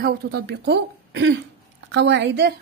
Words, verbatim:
هاو تطبقوا قواعده